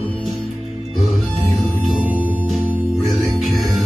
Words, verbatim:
But you don't really care.